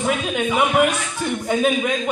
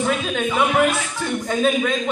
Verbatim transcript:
written in numbers to, and then read what